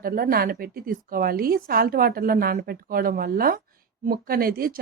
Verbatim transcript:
వాటర్లో నానబెట్టి తీసుకోవాలి. సాల్ట్ వాటర్లో నానబెట్టుకోవడం వల్ల ముక్క అనేది